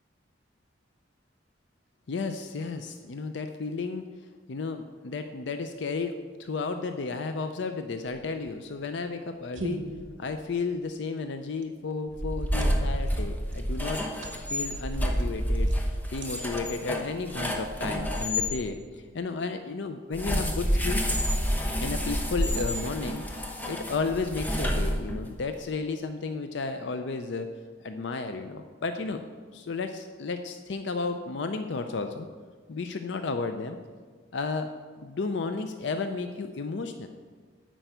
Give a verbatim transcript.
Yes, yes, you know that feeling, you know that that is carried throughout the day. I have observed this. I'll tell you. So when I wake up early, I feel the same energy for for the entire day. I do not feel unmotivated, demotivated at any point of time in the day. You know, I, you know when you have good sleep in a peaceful uh, morning, it always makes your day. You know, that's really something which I always uh, admire. You know, but you know, so let's let's think about morning thoughts also. We should not avoid them. Uh, do mornings ever make you emotional?